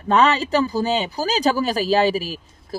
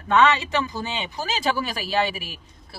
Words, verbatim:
나 있던 분에 분에 적응해서 이 아이들이 그